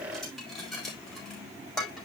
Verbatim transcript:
(no speech)